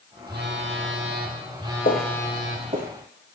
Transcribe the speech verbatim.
(no speech)